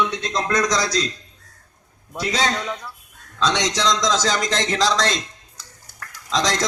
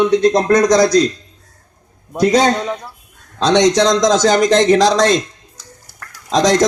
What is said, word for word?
त्याची कंप्लेंट करायची, ठीक आहे. आणि याच्यानंतर असे आम्ही काही घेणार नाही. आता